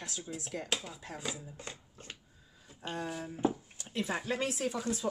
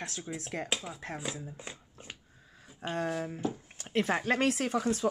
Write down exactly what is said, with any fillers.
categories get five pounds in them. Um, in fact, let me see if I can swap